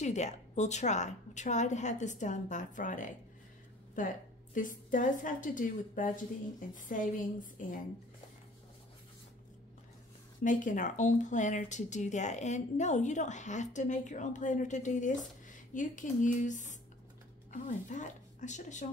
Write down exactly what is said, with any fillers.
do that. We'll try. We'll try to have this done by Friday. But this does have to do with budgeting and savings and making our own planner to do that. And no, you don't have to make your own planner to do this. You can use, oh, in fact, I should have shown